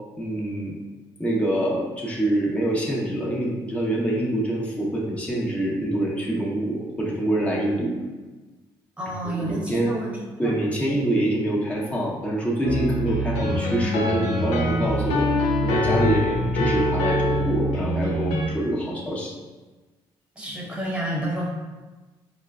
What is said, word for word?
嗯，那个就是没有限制了。因为你知道原本印度政府会很限制印度人去中国，或者中国人来印度。哦，有这个签免签证问题对，吗？免签印度也一直没有开放，但是说最近可能有开放的趋势。他就很高兴地告诉我，他家里人也很支持他来中国，然后他又跟我说这个好消息。是可以啊，你到时候